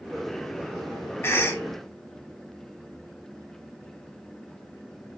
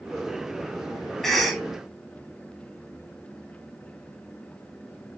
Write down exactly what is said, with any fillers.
(no speech)